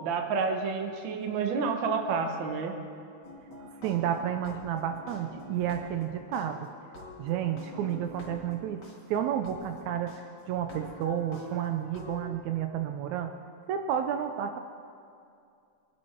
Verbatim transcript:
Dá pra gente imaginar o que ela passa, né? Sim, dá pra imaginar bastante. E é aquele ditado. Gente, comigo acontece muito isso. Se eu não vou com a cara de uma pessoa, de uma amiga, uma amiga minha tá namorando, você pode anotar